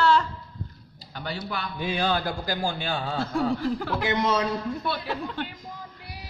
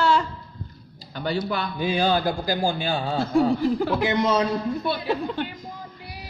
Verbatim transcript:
Sampai jumpa. Nih ya, ada Pokemon ya. Pokemon. Pokemon.